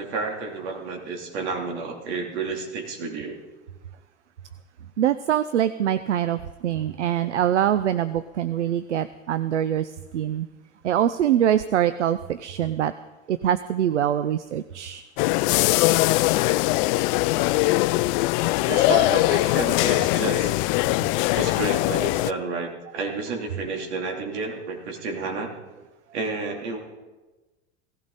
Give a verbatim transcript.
The character development is phenomenal. It really sticks with you. That sounds like my kind of thing, and I love when a book can really get under your skin. I also enjoy historical fiction, but it has to be well researched. Yes, it's great when it's done right. I recently finished The Nightingale by Christine Hanna, and it